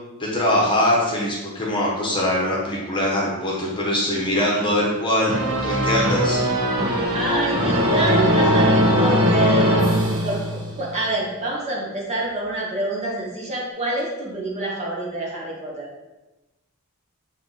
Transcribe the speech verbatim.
de trabajar, feliz porque me voy a acostar a ver una película de Harry Potter, pero estoy mirando a ver cuál. ¿Tú en qué andas? A ver, vamos a empezar con una pregunta sencilla. ¿Cuál es tu película favorita de Harry Potter?